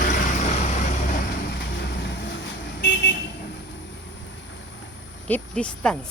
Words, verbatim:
Keep distance.